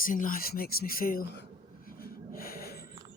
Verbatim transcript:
in life makes me feel.